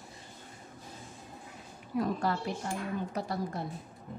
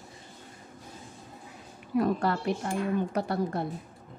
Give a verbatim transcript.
Yung kape tayo magpatanggal.